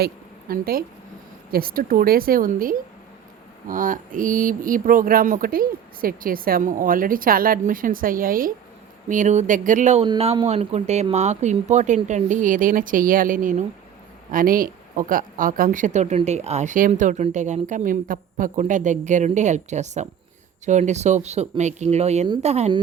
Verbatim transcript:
అంటే just two డేసే ఉంది. ఈ ఈ ప్రోగ్రామ్ ఒకటి సెట్ చేశాము. ఆల్రెడీ చాలా అడ్మిషన్స్ అయ్యాయి. మీరు దగ్గరలో ఉన్నాము అనుకుంటే మాకు ఇంపార్టెంట్ అండి, ఏదైనా చెయ్యాలి నేను అనే ఒక ఆకాంక్షతో ఉంటే, ఆశయంతో ఉంటే కనుక మేము తప్పకుండా దగ్గరుండి హెల్ప్ చేస్తాం. చూడండి సోప్స్ మేకింగ్లో ఎంత